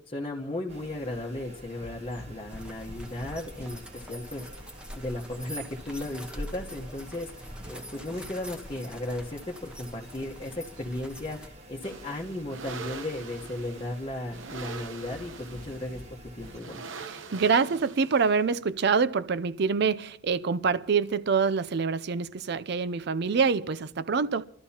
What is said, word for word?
Suena muy muy agradable celebrar la, la Navidad, en especial pues de la forma en la que tú la disfrutas. Entonces eh, pues no me queda más que agradecerte por compartir esa experiencia, ese ánimo también de, de celebrar la, la Navidad, y pues muchas gracias por tu tiempo, igual. Gracias a ti por haberme escuchado y por permitirme eh, compartirte todas las celebraciones que, sa- que hay en mi familia, y pues hasta pronto.